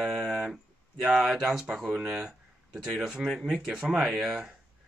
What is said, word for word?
Ja, danspassion betyder för mycket för mig.